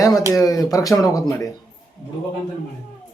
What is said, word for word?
ಮತ್ತೆ ಪರೀಕ್ಷೆ ಮಾಡ್ಬೇಕಂತ ಮಾಡಿ ಬಿಡ್ಬೇಕಂತ ಮಾಡಿ